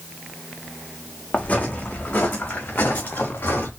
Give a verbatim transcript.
(no speech)